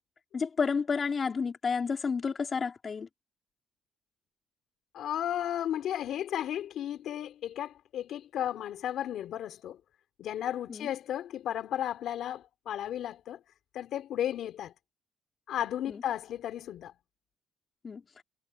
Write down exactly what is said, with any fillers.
म्हणजे परंपरा आणि आधुनिकता यांचा समतोल कसा राखता येईल? अ, म्हणजे हेच आहे, की ते एका एक-एक अ, माणसावर निर्भर असतो. ज्यांना रुची हं, असतं, की परंपरा आपल्याला पाळावी लागतं, तर ते पुढे नेतात. हं, आधुनिकता असली तरीसुद्धा. हं.